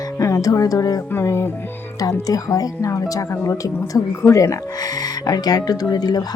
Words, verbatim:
ধরে ধরে মানে টানতে হয়, না হলে চাকাগুলো ঠিকমতো ঘুরে না আর কি। আর একটু দূরে দিলে